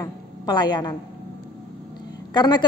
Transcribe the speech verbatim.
pelayanan. Karena